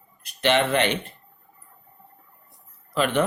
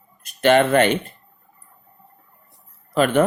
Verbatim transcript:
star right for the